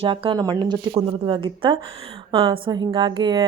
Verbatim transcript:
ಜಾಕ ನಮ್ಮ ಅಣ್ಣನ ಜೊತೆ ಕುಂದ್ರದಾಗಿತ್ತು. ಸೊ ಹೀಗಾಗಿ